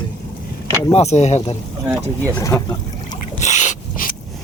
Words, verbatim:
মাছ হ্যাঁ ঠিকই আছে।